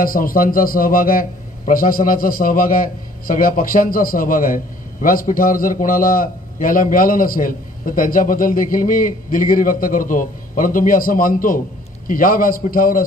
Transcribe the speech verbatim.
संस्थांचा सहभाग आहे, प्रशासनाचा सहभाग आहे, सगळ्या पक्षांचा सहभाग आहे। व्यासपीठावर जर कोणाला यायला मिळालं नसेल तर त्यांच्याबद्दल देखील मी दिलगिरी व्यक्त करतो, परंतु मी असं मानतो की या व्यासपीठावर